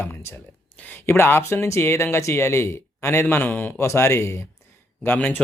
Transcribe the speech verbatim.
గమనించాలి. ఇప్పుడు ఆప్షన్ నుంచి ఏ విధంగా చేయాలి అనేది మనం ఒకసారి గమనించు.